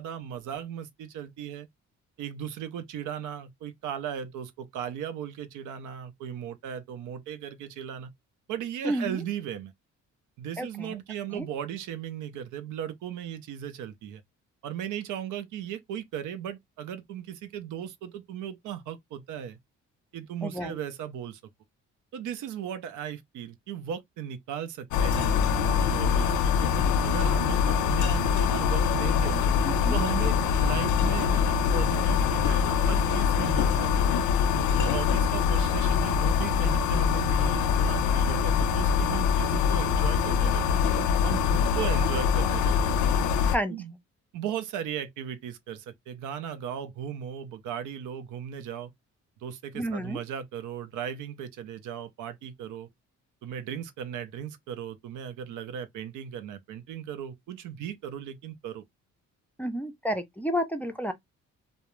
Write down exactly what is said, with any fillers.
ज़्यादा मज़ाक-मस्ती चलती है, एक-दूसरे को चिढ़ाना, कोई काला है तो उसको कालिया बोल के चिढ़ाना, कोई मोटा है तो मोटे करके चिढ़ाना, बट ये हुँ, हुँ। हेल्दी वे में। दिस इज़ ओके, नॉट कि हम ओके। लोग बॉडी शेमिंग नहीं करते, लड़कों में ये चीज़ें चलती है और मैं नहीं चाहूँगा कि ये कोई करे बट अगर तुम किसी के दोस्त हो तो तुम्हें उतना हक होता है, कि तुम उसे राइट। वैसा बोल सको। तो this is what I feel कि वक़्त निकाल सकते हैं हम किसी और चीज़ों के लिए। अगर हमें अपने आप को इतना वक़्त देंगे ना, तो हमें लाइफ़ में पॉज़िटिव चीज़ें, हर चीज़ में मिल सकती है और ऑफ़िस का फ्रस्ट्रेशन है, वो भी कहीं पे हमें नहीं इतना फ़ील होगा बिकॉज़ कि हम चीज़ों को एन्जॉय करने लगे हैं। हम खुद को एन्जॉय करने लगे हैं। हाँ जी। बहुत सारी एक्टिविटीज़ कर सकते हैं, गाना गाओ, घूमो, ब गाड़ी लो, घूमने जाओ, दोस्तों के हुँ, साथ हुँ। मज़ा करो, ड्राइविंग पे चले जाओ, पार्टी करो, तुम्हें ड्रिंक्स करना है, ड्रिंक्स करो, तुम्हें अगर लग रहा है पेंटिंग करना है, पेंटिंग करो, कुछ भी करो लेकिन करो। हुँ, हुँ, करेक्ट। ये बात तो बिल्कुल आप